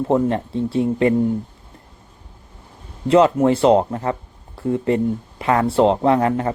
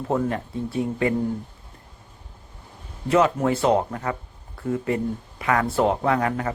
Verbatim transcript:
พลเนี่ยจริงๆเป็นยอดมวยศอกนะครับคือเป็นพรานศอกว่างั้นนะครับ